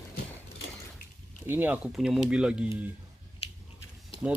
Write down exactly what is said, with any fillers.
Ini aku punya mobil lagi.